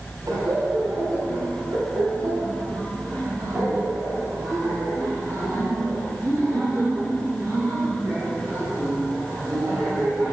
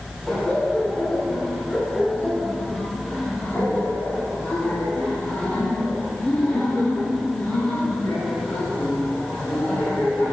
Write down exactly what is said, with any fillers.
(no speech)